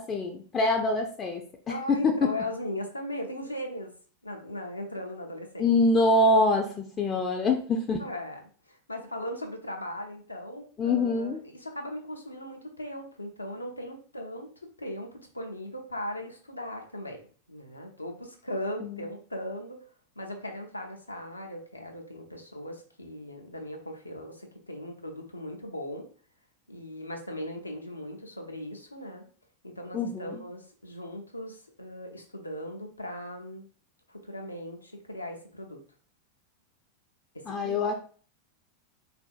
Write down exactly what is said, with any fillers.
Sim, pré-adolescência. Ah, então é as minhas também. Eu tenho gêmeas na, na, entrando na adolescência. Nossa Senhora! É. Mas falando sobre o trabalho, então, uhum. uh, isso acaba me consumindo muito tempo. Então, eu não tenho tanto tempo disponível para estudar também. Estou né? buscando, uhum. tentando, mas eu quero entrar nessa área. Eu quero, eu tenho pessoas que da minha confiança que têm um produto muito bom, e, mas também não entende muito sobre isso, né? Então, nós uhum. estamos juntos uh, estudando para futuramente criar esse produto. Esse ah, eu, ac